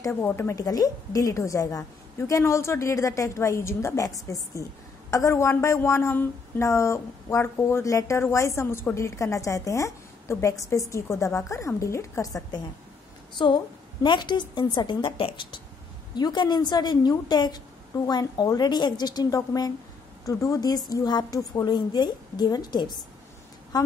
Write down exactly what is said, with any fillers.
है वो automatically delete हो जाएगा। You can also delete the text by using the back space की। अगर वन बाय वन हम वर्ड को लेटर वाइज हम उसको डिलीट करना चाहते हैं तो बैक स्पेस की को दबाकर हम डिलीट कर सकते हैं। So next is inserting the text. You can insert a new text to N already existing document. To do this you have to following the given steps. हम